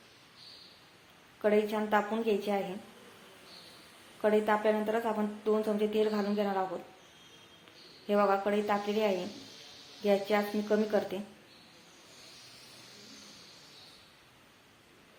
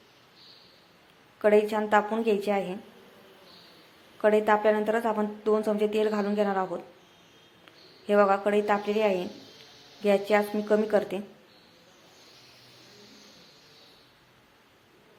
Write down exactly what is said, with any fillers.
कढई छान तापून घ्यायची आहे। कढई तापल्यानंतरच आपण दोन चमचे तेल घालून घेणार आहोत। हे बघा कढई तापलेली आहे। गॅसची आच मी कमी करते।